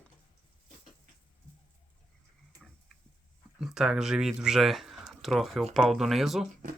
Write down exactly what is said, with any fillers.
Так, живіт вже трохи впав донизу.